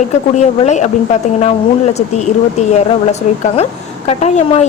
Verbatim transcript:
இருக்கக்கூடிய விலை அப்படின்னு பார்த்தீங்கன்னா மூணு லட்சத்தி இருபத்தி ஐயாயிரம் ரூபா விலை சொல்லியிருக்காங்க. கட்டாயமாக